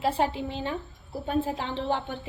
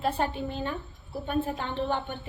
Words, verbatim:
त्यासाठी मी ना कुपनचा तांदूळ वापरते.